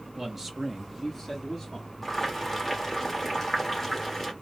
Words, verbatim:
one spring, the leaf said it was fine.